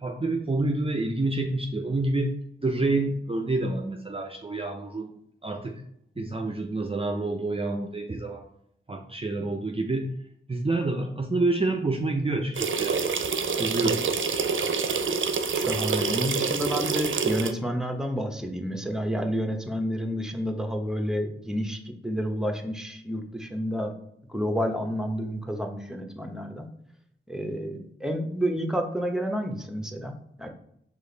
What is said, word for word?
farklı bir konuydu ve ilgimi çekmişti. Onun gibi The Rain örneği de var mesela, işte o yağmurun artık insan vücuduna zararlı olduğu, o yağmur değdiği zaman farklı şeyler olduğu gibi diziler de var. Aslında böyle şeyler hoşuma gidiyor açıkçası. İzliyorum. Bunun dışında ben de yönetmenlerden bahsedeyim. Mesela yerli yönetmenlerin dışında daha böyle geniş kitlelere ulaşmış, yurt dışında global anlamda ün kazanmış yönetmenlerden. Ee, en böyle ilk aklına gelen hangisi mesela? Yani